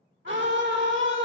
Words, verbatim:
(no speech)